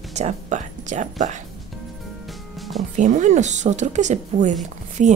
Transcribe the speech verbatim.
Ya va, ya va. Confiemos en nosotros que se puede, confiemos.